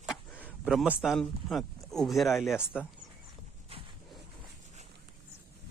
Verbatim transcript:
ब्रह्मस्थान उभे राहिले असता.